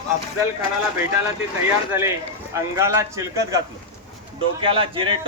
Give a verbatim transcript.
अफजल खानाला भेटायला ते तयार झाले. अंगाला चिलखत घातलं, डोक्याला जिरेट